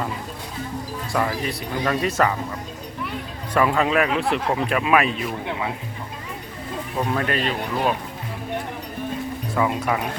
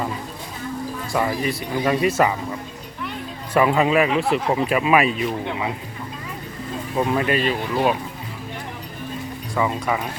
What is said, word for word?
สายยี่สิบเป็นครั้งที่สามครับสองครั้งแรกรู้สึกผมจะไม่อยู่มันผมไม่ได้อยู่ร่วมสองครั้ง